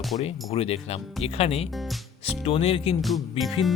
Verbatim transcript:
করে ঘুরে দেখলাম। এখানে স্টোনের কিন্তু বিভিন্ন